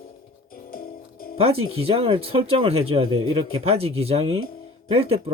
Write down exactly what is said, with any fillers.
바지 기장을 설정을 해줘야 돼요. 이렇게 바지 기장이 벨트